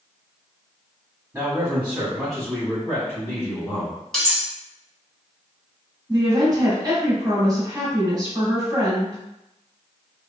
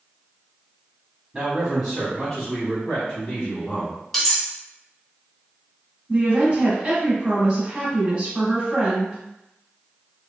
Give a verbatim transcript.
Now, Reverend Sir, much as we regret to leave you alone, the event had every promise of happiness for her friend.